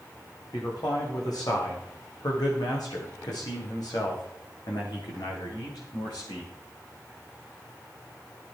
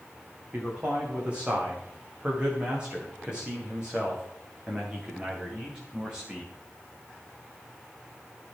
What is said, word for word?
He replied with a sigh, her good master, Cassim himself, and that he could neither eat nor speak.